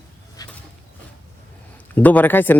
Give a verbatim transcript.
দুপুরে খাইছেন